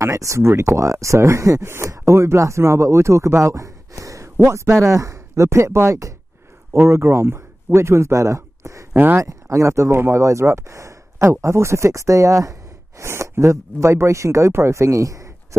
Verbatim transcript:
and it's really quiet, so I won't be blasting around, but we'll talk about what's better, the pit bike or a Grom. Which one's better? Alright, I'm gonna have to roll my visor up. Oh, I've also fixed the uh, the vibration GoPro thingy.